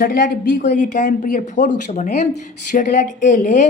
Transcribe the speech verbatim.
satellite be को यदि time period four week छ भने स्याटेलाइट ए ले